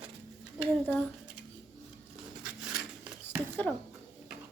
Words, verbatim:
ഇതെന്താ സ്റ്റിക്കറോ?